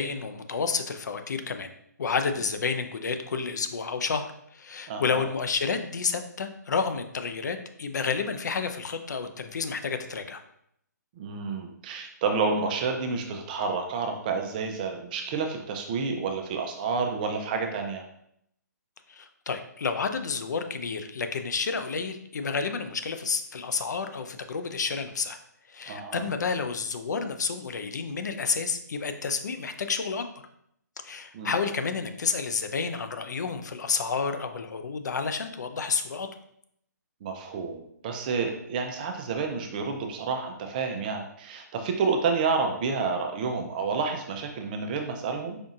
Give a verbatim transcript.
الزباين ومتوسط الفواتير كمان وعدد الزباين الجداد كل أسبوع أو شهر. ولو أها. المؤشرات دي ثابتة رغم التغييرات يبقى غالبا في حاجة في الخطة أو التنفيذ محتاجة تتراجع. إمم. طب لو المؤشرات دي مش بتتحرك، أعرف بقى إزاي إذا المشكلة في التسويق والّا في الأسعار والّا في حاجة تانية؟ طيب لو عدد الزوار كبير لكن الشراء قليل يبقى غالبا المشكلة في الس- في الأسعار أو في تجربة الشراء نفسها. أما أها. بقى لو الزوار نفسهم قليلين من الأساس يبقى التسويق محتاج شغل أكبر. حاول إمم. كمان إنك تسأل الزباين عن رأيهم في الأسعار أو العروض علشان توضح الصورة أطول. مفهوم. بس يعني ساعات الزباين مش بيردوا بصراحة، أنت فاهم يعني. طب في طرق تانية أعرف بيها رأيهم أو ألاحظ مشاكل من غير ما أسألهم؟